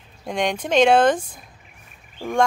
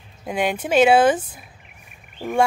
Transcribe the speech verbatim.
And then tomatoes.